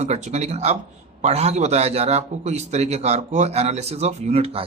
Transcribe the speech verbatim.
कर चुके हैं, लेकिन अब पढ़ा के बताया जा रहा है आपको कि इस तरह के कार को एनालिसिस ऑफ यूनिट कहा